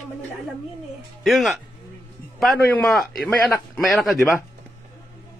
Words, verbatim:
Hindi nila alam yun eh. Yun nga. Paano yung mga, may anak, may anak ka, di ba?